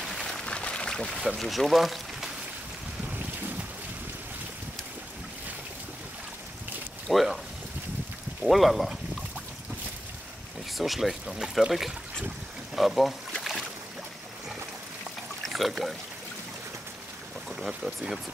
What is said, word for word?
Jetzt kommt die Jujuba. Oh ja. Oh lala. Nicht so schlecht, noch nicht fertig, aber sehr geil. Marco, du hast gerade sicher zu